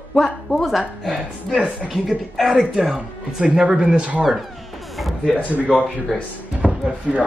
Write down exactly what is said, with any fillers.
What? What was that? Yeah, it's this. I can't get the attic down. It's like never been this hard. I said we go up here, Grace. We gotta figure